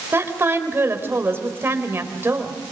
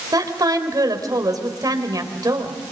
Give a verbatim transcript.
That fine girl of Tola's was standing at the door.